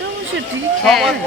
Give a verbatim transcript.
সেটি